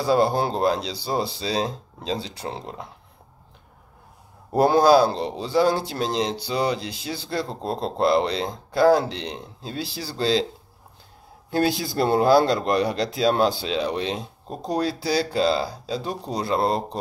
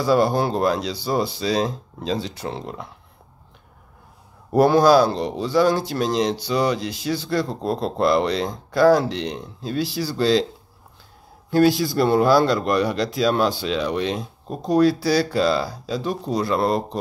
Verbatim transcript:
z'abahungu banjye zose njya nzicungura. Uwo muhango uzabe nk'ikimenyetso gishyizwe ku kuboko kwawe, kandi ntibishyizwe ntibishyizwe mu ruhanga rwawe hagati y'amaso yawe, kuko Uwiteka yadukuje amaboko